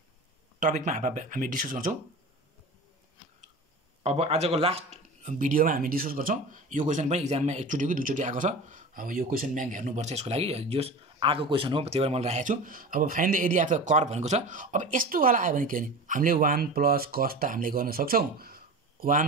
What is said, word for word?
टपिकमा हामी डिस्कस गर्छौं। अब आजको लास्ट भिडियोमा हामी डिस्कस गर्छौं। यो क्वेशन पनि एक्जाममा एकचोटी कि दुईचोटी आएको छ। अब यो क्वेशन ब्याङ्क हेर्नुपर्छ यसको लागि, जो आएको क्वेशन हो त्यही भएर मैले राखेको छु। अब find the area of the curve भनेको छ। अब यस्तो वाला आयो भने के भने हामीले one plus cos त हामीले गर्न सक्छौं। one